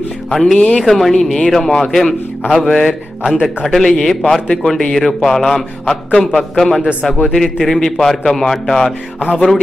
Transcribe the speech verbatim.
அநேக மணி நேரமாக அவர் அந்த கடலையே பார்த்து கொண்டு இருப்பாளாம். அக்கம் பக்கம் அந்த சகோதரி திரும்பி பார்க்க மாட்டார். அவருடைய